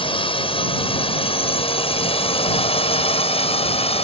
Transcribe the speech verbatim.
(no speech)